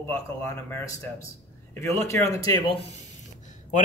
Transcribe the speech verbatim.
buckle on Ameristeps. If you look here on the table,